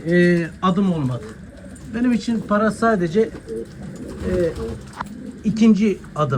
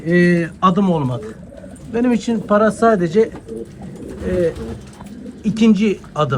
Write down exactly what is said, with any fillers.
e, adım olmadı. Benim için para sadece e, ikinci adım.